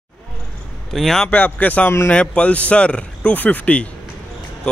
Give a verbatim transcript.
तो यहाँ पे आपके सामने है पल्सर टू फिफ्टी।